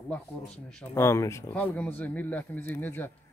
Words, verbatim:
Allah korusun inşallah. Amin inşallah. Halkımızı, milletimizi nece